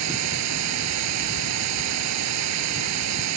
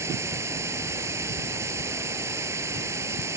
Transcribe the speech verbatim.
(no speech)